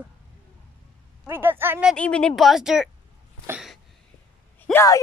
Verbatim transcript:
Because I'm not even an imposter. No!